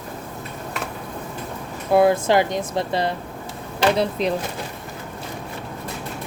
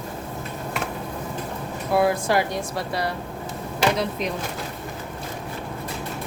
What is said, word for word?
or sardines, but uh, I don't feel